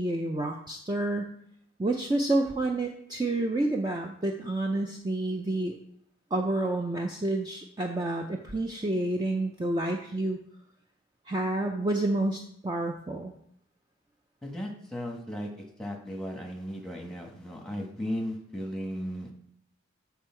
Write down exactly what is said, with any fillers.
a rock star, which was so fun to read about. But honestly, the overall message about appreciating the life you have was the most powerful. And that sounds like exactly what I need right now. You know, I've been feeling